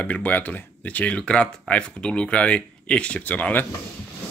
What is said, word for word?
băiatule. Deci ai lucrat, ai făcut o lucrare excepțională.